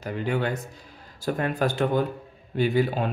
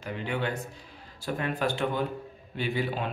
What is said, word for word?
the video guys. So friend, first of all we will on